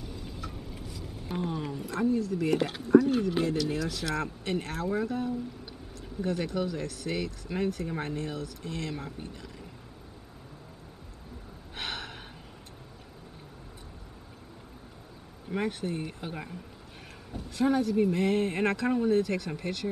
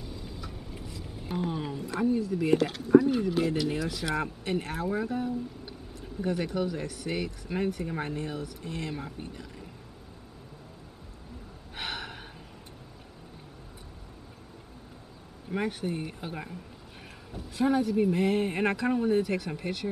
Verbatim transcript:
Um, I need to be at the I need to be at the nail shop an hour ago because they closed at six, and I need to get my nails and my feet done. I'm actually okay. Try not to be mad, and I kind of wanted to take some pictures.